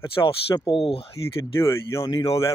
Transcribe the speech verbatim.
That's how simple you can do it. You don't need all that